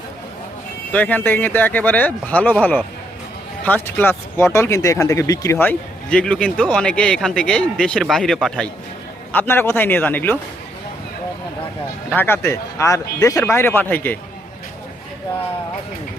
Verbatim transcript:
তো এখান থেকে কিন্তু একেবারে ভালো ভালো ফার্স্ট ক্লাস পটল কিন্তু এখান থেকে বিক্রি হয়, যেগুলো কিন্তু অনেকে এখান থেকেই দেশের বাইরে পাঠায়। আপনারা কোথায় নিয়ে যান এগুলো? ঢাকাতে। আর দেশের বাইরে পাঠায় কে?